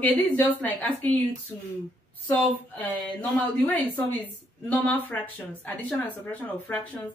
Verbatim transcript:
Okay, this is just like asking you to solve uh, normal. The way you solve is normal fractions, addition and subtraction of fractions